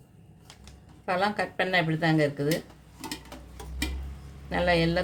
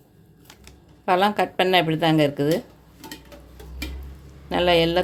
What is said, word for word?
பழம் கட் பண்ணால் இப்படி தாங்க இருக்குது. நல்லா எல்லா